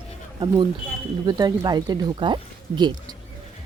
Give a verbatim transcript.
মন্দির বিপত্তারিণী বাড়িতে ঢোকার গেট।